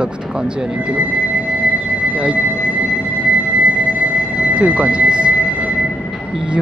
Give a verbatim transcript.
って感じやねんけど、はいという感じです。